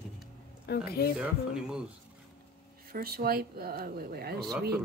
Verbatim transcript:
Okay. There are funny moves. First swipe. Uh, wait, wait. I just oh, read.